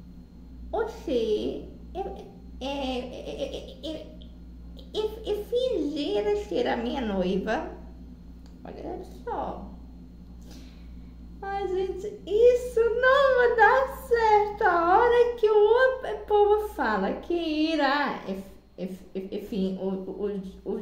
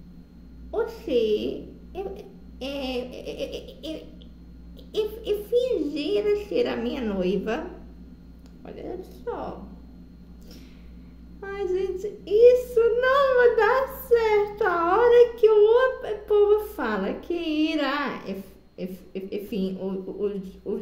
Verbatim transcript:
Você é, é, é, é, é fingir ser a minha noiva. Olha só. Ai, gente, isso não vai dar certo. A hora que o povo fala que irá, enfim, o, o, o